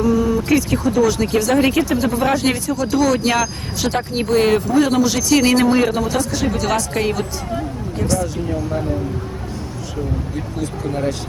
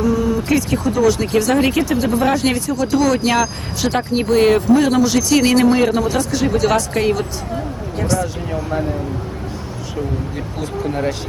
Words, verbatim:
київських художників. Взагалі, яке в тебе враження від цього другого дня, що так ніби в мирному житті, і не мирному. Розкажи, будь ласка, і от... Враження у мене, що відпустку нарешті